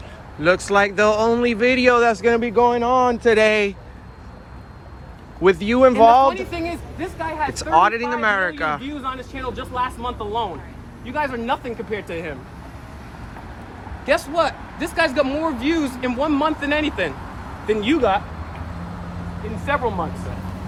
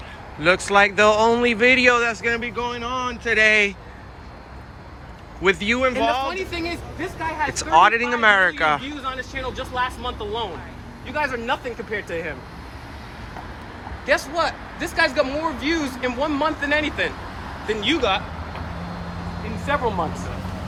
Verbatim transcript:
Looks like the only video that's going to be going on today with you involved. And the funny thing is, this guy has it's Auditing America views on his channel just last month alone. You guys are nothing compared to him. Guess what? This guy's got more views in one month than anything than you got in several months.